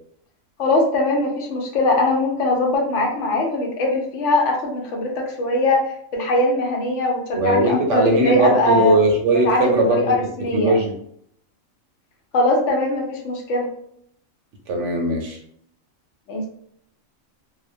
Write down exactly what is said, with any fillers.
خلاص تمام، مفيش مشكلة. أنا ممكن أظبط معاك ميعاد ونتقابل فيها، أخد من خبرتك شوية في الحياة المهنية و- وتشجعني وانت أكتر تعلميني إزاي برضو أبقى شوية بتعامل خبرة بطريقة برضو في رسمية. التكنولوجيا. خلاص تمام، مفيش مشكلة. تمام ماشي. ماشي.